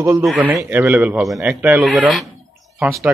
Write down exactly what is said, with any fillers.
সকল দোকানে অ্যাভেলেবেল পাবেন। একটা অ্যালোভেরা পাঁচ টাকা।